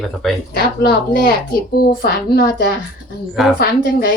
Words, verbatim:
แล้วต่อไปกับรอบแรกที่ปูฝันเนาะจ้ะปูฝันจังได